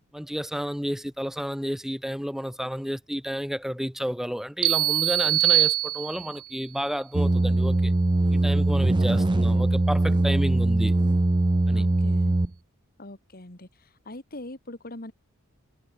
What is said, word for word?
మంచిగా స్నానం జేసి, తలస్నానం జేసి, ఈ టైంలో మనం స్నానం జేస్తే, ఈ టైంకి అక్కడ రీచ్ అవ్వగలం. అంటే ఇలా ముందుగానే అంచనా ఏసుకోవటం వల్ల మనకి బాగా అర్థమవుతదండి. ఓకే. ఈ టైంకి మనం ఇది చేస్తున్నాం. ఓకే. పర్ఫెక్ట్ టైమింగ్ ఉంది అని. ఓకే. ఓకే అండి. అయితే ఇప్పుడు కూడా మన